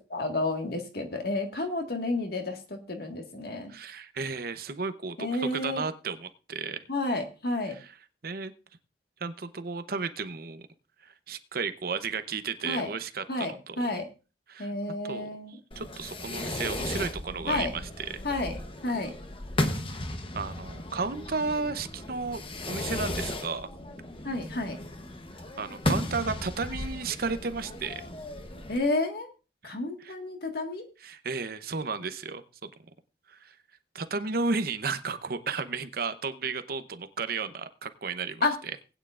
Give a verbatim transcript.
が多いんですけど、えー、鴨とネギで出汁取ってるんですね。えー、すごいこう独特だなって思って、はい、はい。で、ちゃんとこう食べてもしっかりこう味が効いてて美味はい、しかったのはい、はと、い。えあと、ー、ちょっとそこのお店面白いところがありまはい、して、はい、はい、あの、カウンター式のお店なんですが、はい、はい。あの、カウンターが畳に敷かれてまして、えー、カウンターに畳。ええ、そうなんですよ。その、畳の上になんかこう、ラーメンが、丼がトンと乗っかるような格好になりましあ、て。